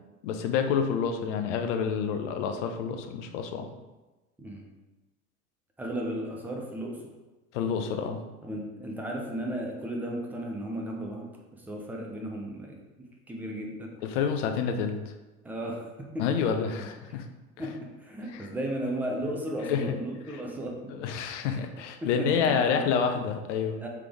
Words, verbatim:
بس الباقي كله في الأقصر، يعني أغلب ال- الآثار في الأقصر مش في أسوان. مم. اغلب الاثار في الاقصر. في الأقصر اه. طب انت أنت عارف ان انا كل ده مقتنع ان هما جنب بعض، بس هو فرق بينهم كبير جدا. الفرق بينهم ساعتين إلا تلت. اه. أيوه. بس دايما هما الاقصر واسوان، الاقصر واسوان. لأن هي رحلة واحدة أيوه.